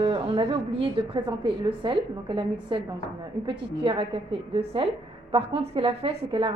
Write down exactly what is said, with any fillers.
Euh, on avait oublié de présenter le sel, donc elle a mis le sel dans une, une petite cuillère à café de sel. Par contre, ce qu'elle a fait, c'est qu'elle a